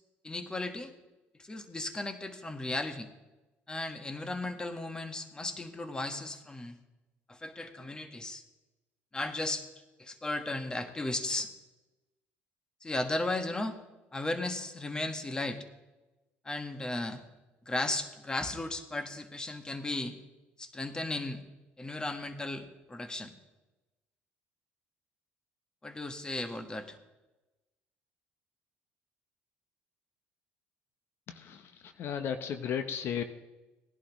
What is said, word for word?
inequality, it feels disconnected from reality. And environmental movements must include voices from affected communities, not just expert and activists. See, otherwise, you know, awareness remains elite, and uh, grass, grassroots participation can be strengthened in environmental protection. What do you say about that? Yeah, that's a great say.